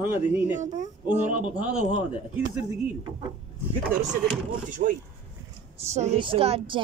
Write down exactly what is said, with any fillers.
هذه هنا وهو رابط هذا وهذا اكيد يصير ثقيل. قلت له رشه قلت مورتي شوي.